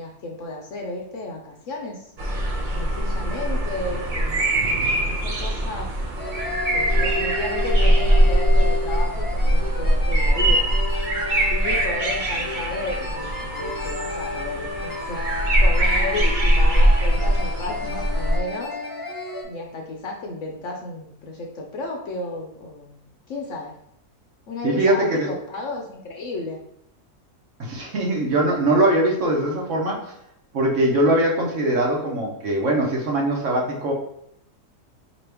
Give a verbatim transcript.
tengas tiempo de hacer, ¿viste? De vacaciones, sencillamente, son cosas que obviamente no tienen que ver con el trabajo, sino que con la vida. Y poder descansar de que vas a poder comer y pagar las cuentas un rato más o menos, y hasta quizás te inventás un proyecto propio, o quién sabe. Una vida de costado es increíble. Sí, yo no, no lo había visto desde esa forma, porque yo lo había considerado como que, bueno, si es un año sabático,